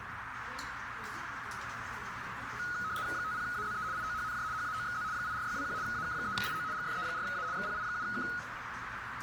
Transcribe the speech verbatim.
(no speech)